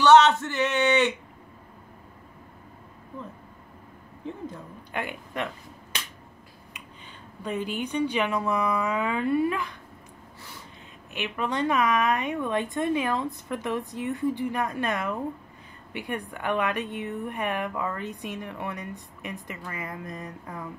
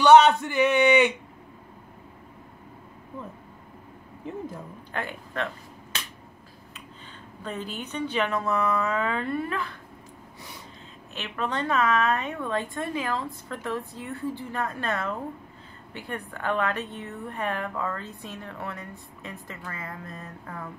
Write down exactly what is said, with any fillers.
Velocity! What? You can tell. Okay, so. Ladies and gentlemen, April and I would like to announce, for those of you who do not know, because a lot of you have already seen it on Instagram and um,